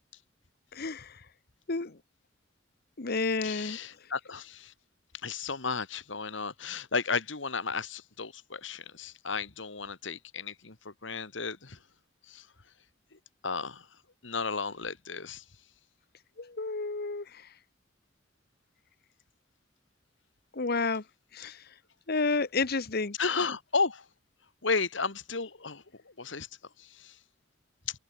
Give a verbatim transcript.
Man. There's so much going on. Like I do want to ask those questions. I don't want to take anything for granted. Uh, not alone like this. Wow. Uh, interesting. Oh, wait. I'm still. Oh, was I still?